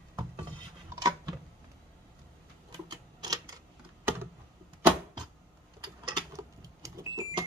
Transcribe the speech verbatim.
(no speech)